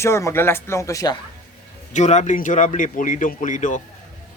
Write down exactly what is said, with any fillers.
Sure, maglalast long to siya. Durable, durable, pulidong pulido.